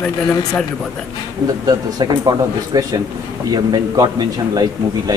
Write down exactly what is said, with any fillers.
And I'm excited about that. The, the, the second part of this question, you got mentioned like movie like